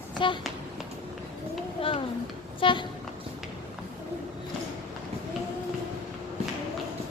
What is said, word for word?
자, 어, 자.